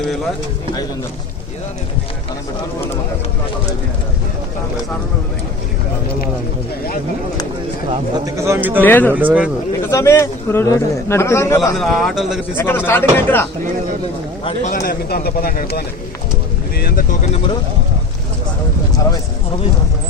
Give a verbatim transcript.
వేల ఐదు వందలు ఆటల దగ్గర తీసుకోండి. మిగతా అంత పదండి పదండి. ఇది ఎంత టోకెన్ నెంబరు? అరవై